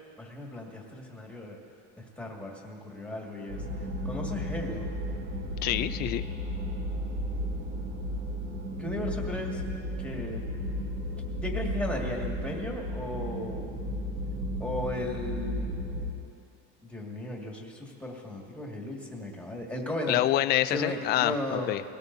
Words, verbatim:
ahora que me planteaste el escenario de Star Wars, se me ocurrió algo y es... ¿Conoces Halo? Sí, sí, sí. ¿Qué universo crees que... ¿Qué crees que ganaría, el Imperio o... o el... Dios mío, yo soy súper fanático de Halo y se me acaba de... El Covenant. La U N S C. Ah, me... ok.